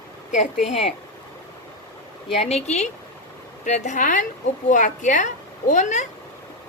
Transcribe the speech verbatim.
कहते हैं। यानी कि प्रधान उपवाक्य उन